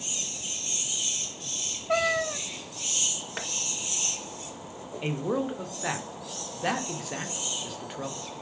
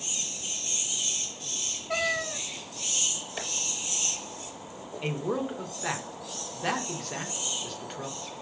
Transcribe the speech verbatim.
A world of fact. That exactly is the trouble.